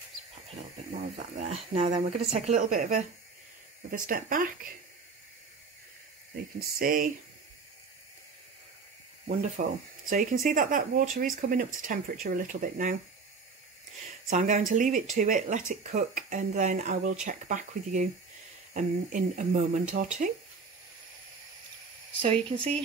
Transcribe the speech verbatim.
Pop a little bit more of that there. Now then, we're going to take a little bit of a, of a step back, so you can see. Wonderful. So you can see that that water is coming up to temperature a little bit now. So I'm going to leave it to it, let it cook, and then I will check back with you um, in a moment or two. So you can see